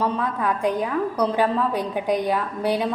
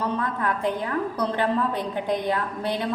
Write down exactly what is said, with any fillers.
అమ్మమ్మ తాతయ్య కొమరమ్మ వెంకటయ్య మేనమ్మ